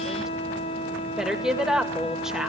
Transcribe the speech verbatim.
Better give it up, old chap.